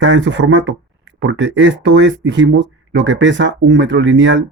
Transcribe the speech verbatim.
está en su formato, porque esto es, dijimos, lo que pesa un metro lineal